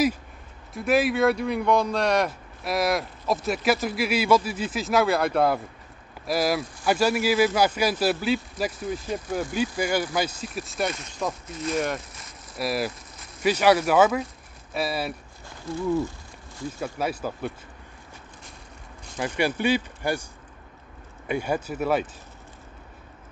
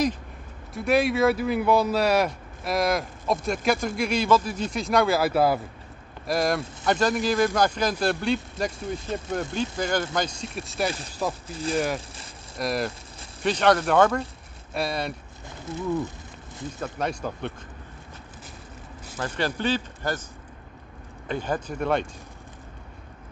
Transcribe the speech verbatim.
Today we are doing one uh, uh, of the category what did the fish now we're out the haven. Um, I'm standing here with my friend uh, Bleep next to his ship uh, Bleep, where I have my secret stash of stuff we uh, uh, fish out of the harbor. And ooh, he's got nice stuff, look. My friend Bleep has a head to the light.